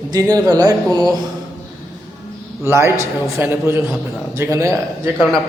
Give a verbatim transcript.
দিনের বেলায় কোনো লাইট এবং ফ্যানের প্রয়োজন হবে না, যেখানে যে কারণে